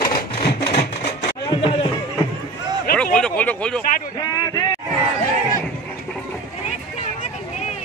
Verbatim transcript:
खोल दो खोल दो खोल दो